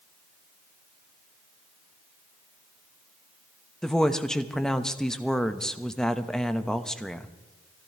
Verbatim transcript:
The voice which had pronounced these words was that of Anne of Austria.